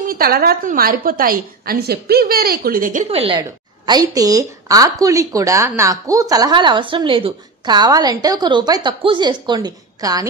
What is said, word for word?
మీ తలరాతలు మారిపోతాయి అని చెప్పి వేరే కూలి దగ్గరికి వెళ్ళాడు. అయితే ఆ కూలి కూడా నాకు సలహాలు అవసరం లేదు, కావాలంటే ఒక రూపాయి తక్కువ చేసుకోండి, కానీ